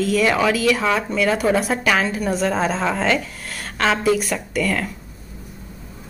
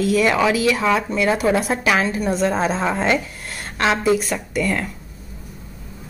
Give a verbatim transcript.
है और ये हाथ मेरा थोड़ा सा टैंड नज़र आ रहा है, आप देख सकते हैं।